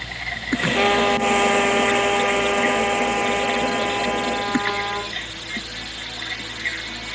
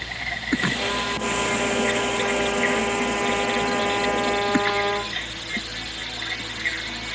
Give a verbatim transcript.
(no speech)